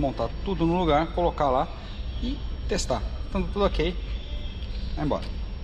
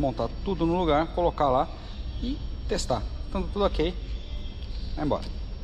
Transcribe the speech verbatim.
montar tudo no lugar, colocar lá e testar. Então tudo ok, vai embora.